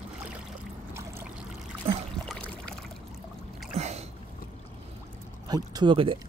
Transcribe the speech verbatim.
はい、というわけで